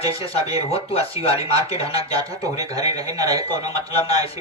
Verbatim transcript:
जैसे सवेर हो तू अस्सी वाली मार्केट हनक जाता तोहरे घरे रहे न रहे कोनो मतलब ना। ऐसी